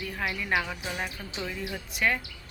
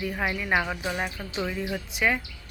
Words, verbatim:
তৈরি হয়নি, নাগরদোলা এখন তৈরি হচ্ছে।